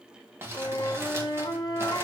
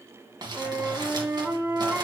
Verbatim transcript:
(no speech)